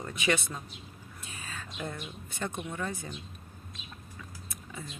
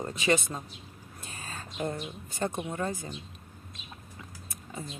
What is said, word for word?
чесно. В всякому разі,